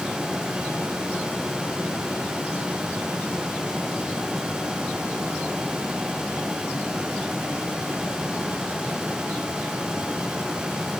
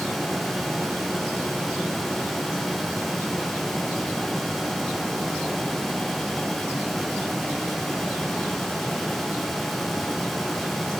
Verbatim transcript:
(no speech)